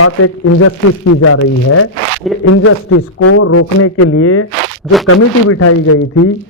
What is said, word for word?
साथ एक इनजस्टिस की जा रही है। ये इनजस्टिस को रोकने के लिए जो कमेटी बिठाई गई थी